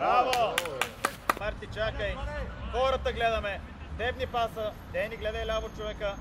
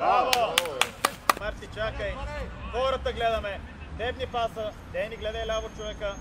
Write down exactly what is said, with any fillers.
Bravo! Marti, čakaj. Повратък гледаме. Теб ни паса. Дени, гледай ляво човека.